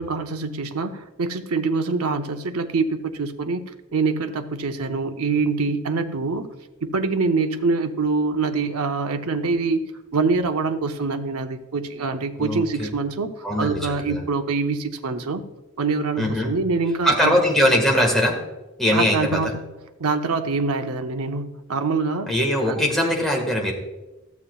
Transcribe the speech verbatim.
Answers వచ్చేసిన next twenty percent answers ఇట్లా key paper చూసుకొని నేను ఎక్కడ తప్పు చేశాను ఏంటి అన్నట్టు ఇప్పటికి నేను నేర్చుకునే ఇప్పుడు నాది ఎట్లా అంటే ఇది వన్ ఇయర్ అవ్వడానికి వస్తుందండి నాది కోచింగ్ అంటే కోచింగ్ ఓకే. సిక్స్ మంత్స్ అవునా అండి. సూపర్. ఇప్పుడు ఒక EV six months one year రావడానికి హుహు. వస్తుంది నేను ఇంకా ఆ తర్వాత ఇంకేమైనా ఎగ్జామ్ రాసారా? ఆ! ఇయన్నీ అయిన దాని తర్వాత? తర్వాత దాని తర్వాత ఏం రాయలేదండి నేను నార్మల్‌గా. అయ్యయ్యో! ఒక్క ఎగ్జామ్ దగ్గరే ఆగిపోయారా మీరు?